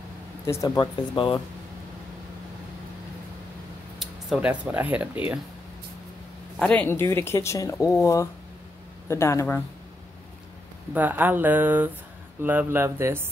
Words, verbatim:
This is the breakfast bowl. So that's what I had up there. I didn't do the kitchen or the dining room. But I love, love, love this.